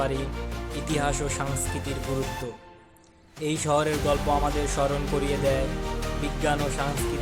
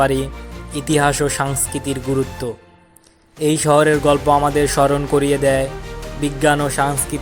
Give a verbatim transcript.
পারে ইতিহাস ও সংস্কৃতির গুরুত্ব। এই শহরের গল্প আমাদের স্মরণ করিয়ে দেয় বিজ্ঞান ও সংস্কৃতি